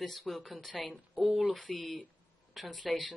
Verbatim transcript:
This will contain all of the translations